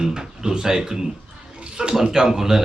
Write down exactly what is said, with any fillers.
ดูใส่ขึ้นสุดบนจอมเขาเลย